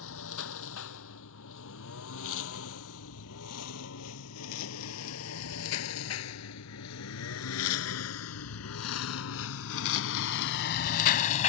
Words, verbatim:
(no speech)